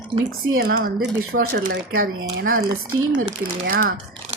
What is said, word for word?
மிக்சியெல்லாம் வந்து டிஷ்வாஷரில் வைக்காதீங்க, ஏன்னா அதில் ஸ்டீம் இருக்குது இல்லையா,